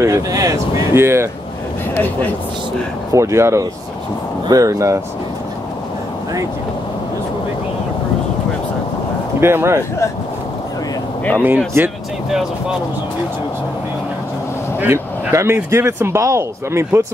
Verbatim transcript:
Had to ask, man. Yeah. Forgiatos. Very nice. Thank you. This will be going on the cruise's website tonight. You damn right. Oh, yeah. And I mean, got get seventeen thousand followers on YouTube, so it'll be on there too. That means give it some balls. I mean, put some.